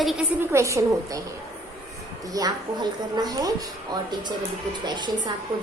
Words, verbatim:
तरीके से भी क्वेश्चन होते हैं, ये आपको हल करना है। और टीचर अभी कुछ क्वेश्चंस आपको